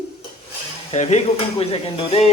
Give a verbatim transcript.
Heavy cooking কৰিছে কিন্তু দেই।